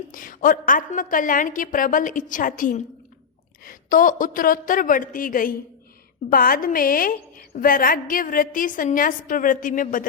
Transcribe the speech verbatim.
और आत्मकल्याण की प्रबल इच्छा थी तो उत्तरोत्तर बढ़ती गई। बाद में वैराग्य वृत्ति संन्यास प्रवृत्ति में बदल